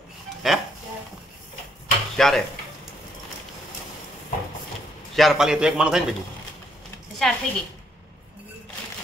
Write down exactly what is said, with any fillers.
Eh? ચારે ચાર પાલી તો એક માણસ થાય ને પછી ચાર થઈ ગઈ